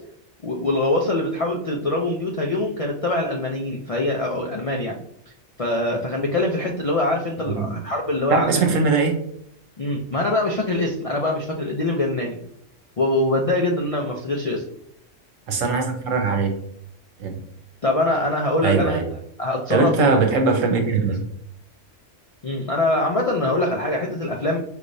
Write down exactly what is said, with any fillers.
و- والغواصه اللي بتحاول تضربهم دي وتهاجمهم كانت تبع الالمانيين، فهي او الالمان يعني. ف... فكان بيتكلم في الحته اللي هو عارف انت الحرب اللي هو لا، اسم العالميه. الفيلم ده ايه؟ امم ما انا بقى مش فاكر الاسم، انا بقى مش فاكر دي اللي مجنناني، و- وبتضايق جدا ان انا ما افتكرش الاسم. بس انا عايز اتفرج عليه تاني. طب انا انا هقول لك ايوه، انا ايوه. طب انت هتصنف. بتحب افلام ايه تاني مثلا؟ امم انا عامه هقول لك على حاجه، حته الافلام